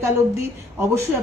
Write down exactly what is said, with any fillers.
কাল অবধি অবশ্যই